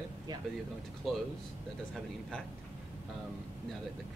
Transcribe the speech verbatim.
Yeah. Whether you're going to close, that does have an impact. Um, now that the